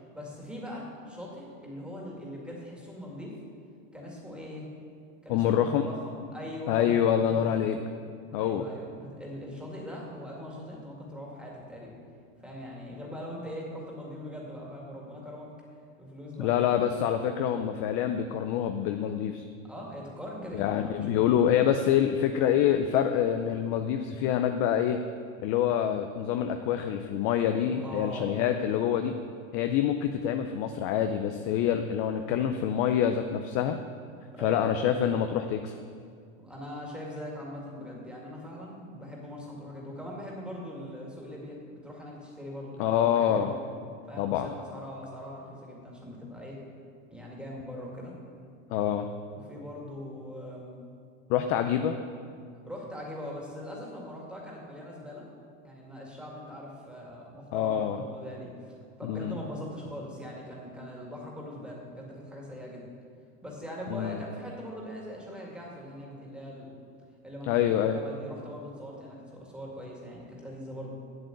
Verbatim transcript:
بس في بقى شاطئ اللي هو اللي بجد تحسه نضيف، كان اسمه ايه؟ كان ام الرخم. ايوه ايوه الله ينور عليك. هو ايوه ايوه الشاطئ ده هو اجمل شاطئ انت ممكن تروحه في حياتك تقريبا، فاهم يعني؟ غير بقى لو انت ايه رحت المالديف بجد بقى، فاهم؟ ربنا كرمك بفلوس بقى. لا لا بس على فكره هم فعليا بيقارنوها بالمالديفز. اه هي تقارن كده كده يعني بيقولوا هي، بس ايه الفكره، ايه الفرق؟ ان المالديفز فيها هناك بقى ايه اللي هو نظام الاكواخ اللي في الميه دي، اللي هي الشاليهات اللي جوه دي، هي دي ممكن تتعمل في مصر عادي، بس هي لو هنتكلم في الميه ذات نفسها فلا، انا شايف ان مطروح تكسب. انا شايف زيك عامه بجد، يعني انا فعلا بحب مرسى مطروح جدا، وكمان بحب برضو سوق ليبيا، بتروح هناك تشتري برضو حاجات، اه فاهم؟ طبعا. بس اسعارها اسعارها رخيصه جدا عشان بتبقى ايه يعني جايه من بره وكده. اه وفي برضو آم، رحت عجيبه. رحت عجيبه اه، بس للاسف لما رحتها كانت مليانه زباله، يعني ان الشعب انت عارف آه، محترم قوي في اه. المواضيع دي، فبجد ما امم. انبسطتش خالص، يعني كان كان البحر كله زباله بجد، كانت حاجه سيئه جدا. بس يعني ب- كان امم. في حته برضو اللي هي زي شبه الكهف اللي هناك دي، اللي هي ال- اللي مكتوب ايوه فيها ايوه. الجمل دي، رحت برضو اتصورت هناك صور صور كويسه يعني، كانت لذيذه برضو.